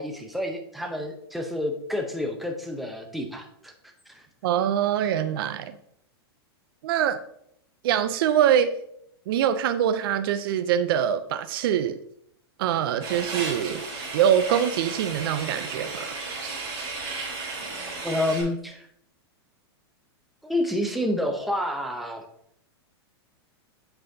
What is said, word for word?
一起，所以他们就是各自有各自的地盘。哦，原来。那养刺猬，你有看过它就是真的把刺，呃，就是有攻击性的那种感觉吗？嗯，攻击性的话。